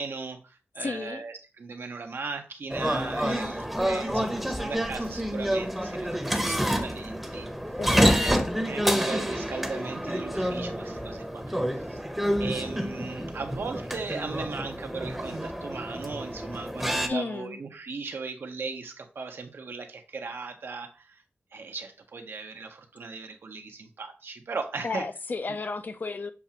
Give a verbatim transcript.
meno, ehm, Sì. si prende meno la Vai, macchina, vai. Uh, well, it's just the actual thing, um, and then it goes, it's, um, sorry, it goes... Ehm, a volte a me manca però il contatto umano, insomma, quando andavo Mh. in ufficio con i colleghi scappava sempre quella chiacchierata, eh certo poi devi avere la fortuna di avere colleghi simpatici, però Eh sì, è vero anche quello.